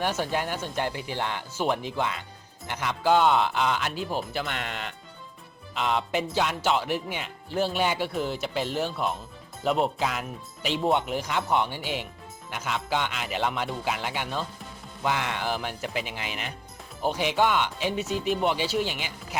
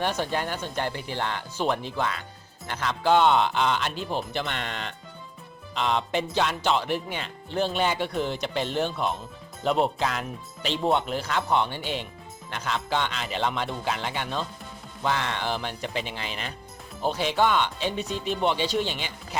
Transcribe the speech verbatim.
น่าสนใจน่าสนใจไปทีละส่วนดีกว่านะครับก็อันที่ผมจะมาเป็นการเจาะลึกเนี่ยเรื่องแรกก็คือจะเป็นเรื่องของระบบการตีบวกหรือคราฟของนั่นเองนะครับก็อ่าเดี๋ยวเรามาดูกันแล้วกันเนาะว่าเออมันจะเป็นยังไงนะโอเคก็ เอ็น พี ซี ตีบวกจะชื่ออย่างเงี้ยแค